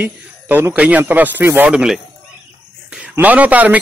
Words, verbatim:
तो उन्होंने कई अंतरराष्ट्रीय अवार्ड मिले। मानव धार्मिक